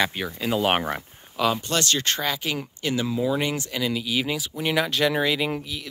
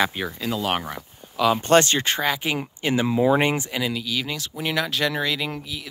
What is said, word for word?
happier in the long run. Um, plus, you're tracking in the mornings and in the evenings when you're not generating